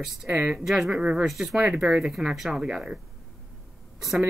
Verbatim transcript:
And Judgment Reversed just wanted to bury the connection altogether. Somebody